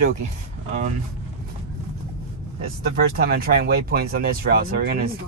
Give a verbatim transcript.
joking. Um, it's the first time I'm trying waypoints on this route, so we're gonna